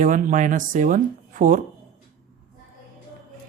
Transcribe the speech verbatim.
seven minus seven, four.